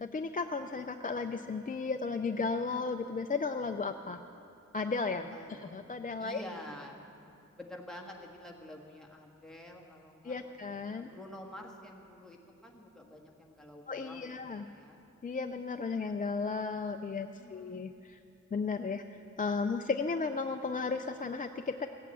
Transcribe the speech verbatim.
Tapi nih Kak, kalau misalnya Kakak lagi sedih atau lagi galau gitu, biasanya denger lagu apa? Adele ya? Atau ada yang lain? Iya, bener banget jadi lagu-lagunya Adele kalau enggak Iya kan? Bruno Mars yang dulu itu kan juga banyak yang Oh galau-galau iya, gitu kan ya. iya bener banyak yang galau, iya sih, bener ya, eee, musik ini memang mempengaruhi suasana hati kita